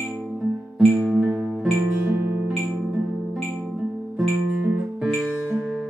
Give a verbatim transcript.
(no speech)